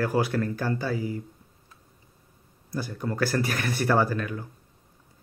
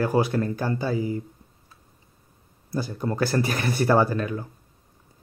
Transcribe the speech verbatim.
de juegos que me encanta y no sé, como que sentía que necesitaba tenerlo.